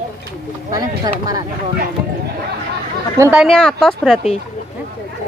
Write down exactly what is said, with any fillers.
Paling balik marak rono. Ngenteni atos berarti.